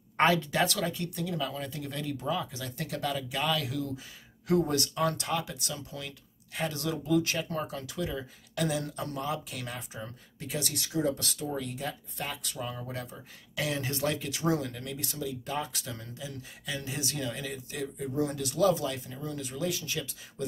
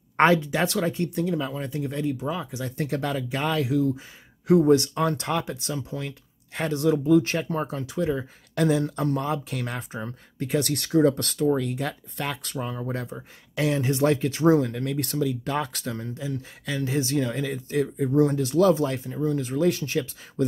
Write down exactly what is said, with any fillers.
I that's what I keep thinking about when I think of Eddie Brock, because I think about a guy who who was on top at some point, had his little blue check mark on Twitter, and then a mob came after him because he screwed up a story, he got facts wrong or whatever, and his life gets ruined, and maybe somebody doxed him, and and and his, you know, and it, it, it ruined his love life, and it ruined his relationships with